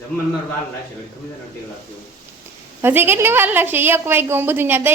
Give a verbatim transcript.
જમવામાં વાર લાગશે, હજી કેટલી વાર લાગશે? એક વાગ્યું બધું ત્યાં